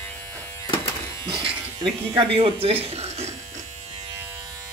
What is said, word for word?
এটা কি কাটিং হচ্ছে?